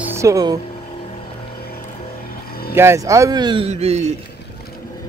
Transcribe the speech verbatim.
So guys, I will be